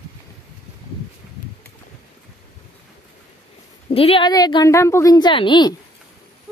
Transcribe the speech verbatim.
दिदी अझै एक घण्टामा पुगिन्छ हामी।